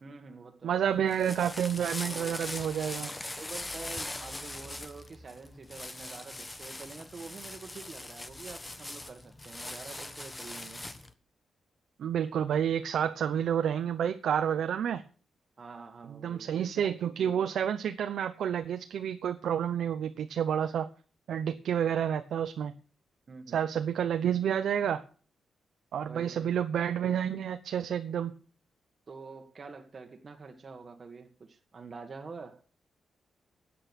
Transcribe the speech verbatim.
हम्म हम्म, वो तो है। मज़ा भी आएगा, काफ़ी इंजॉयमेंट वगैरह भी हो जाएगा। तो बस आप जो बोल रहे हो कि सेवन सीटर वाली नज़ारा देखते हुए चलेंगे तो वो भी मेरे को ठीक लग रहा है, वो भी आप हम लोग कर सकते हैं, नज़ारा देखते हुए चल लेंगे। बिल्कुल भाई, एक साथ सभी लोग रहेंगे भाई कार वगैरह में हाँ हाँ एकदम वही सही वही। से, क्योंकि वो सेवन सीटर में आपको लगेज की भी कोई प्रॉब्लम नहीं होगी, पीछे बड़ा सा डिक्की वगैरह रहता है उसमें, हम्म हम्म। सब सभी का लगेज भी आ जाएगा, और भाई वही सभी वही। लोग बैठ भी जाएंगे अच्छे से एकदम। तो क्या लगता है कितना खर्चा होगा, कभी कुछ अंदाजा होगा?